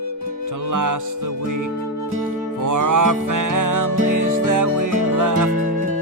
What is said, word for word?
to last the week for our families that we left.